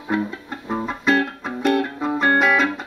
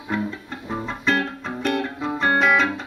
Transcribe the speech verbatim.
(no speech)